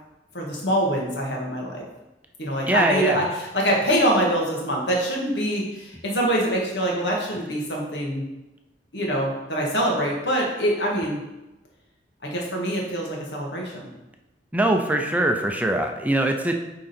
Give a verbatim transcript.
for the small wins I have in my life. You know, like I Yeah, paid, yeah. I, like I paid all my bills this month. That shouldn't be. In some ways, it makes you feel like, well, that shouldn't be something, you know, that I celebrate. But it, I mean, I guess for me, it feels like a celebration. No, for sure, for sure. Uh, You know, it's a